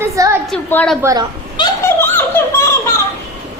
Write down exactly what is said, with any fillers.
சோச்சு போட போறோம்.